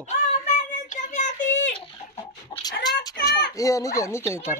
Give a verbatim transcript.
ये नीचे नीचे ऊपर